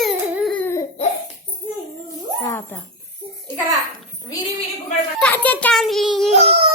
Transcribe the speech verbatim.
తాత ఇక్కడ వీడి వీడి